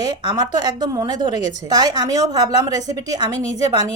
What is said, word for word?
আমার তো একদম মনে ধরে গেছে, তাই আমিও ভাবলাম রেসিপিটি আমি নিজে বানিয়ে